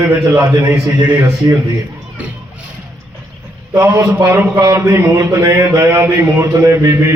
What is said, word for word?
ਵਿੱਚ ਲੱਜ ਨਹੀਂ ਸੀ ਜਿਹੜੀ ਰੱਸੀ ਹੁੰਦੀ ਹੈ। ਤਾਂ ਉਸ ਪਰਉਪਕਾਰ ਦੀ ਮੂਰਤ ਨੇ, ਦਇਆ ਦੀ ਮੂਰਤ ਨੇ ਬੀਬੀ